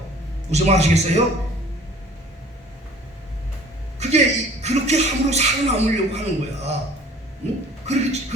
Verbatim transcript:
무슨 말 아시겠어요? 그게 그렇게 함부로 살아남으려고 하는 거야. 응? 그렇게